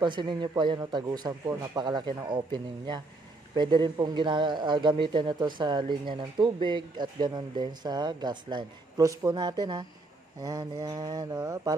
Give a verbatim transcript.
pansinin nyo po, ayan o, tagusan po, napakalaki ng opening niya. Pwede rin pong gamitin ito sa linya ng tubig at ganun din sa gas line. Close po natin ha. Ayan, ayan. O, para